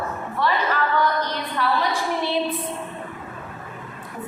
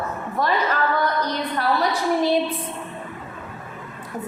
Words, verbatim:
One hour is how much minutes?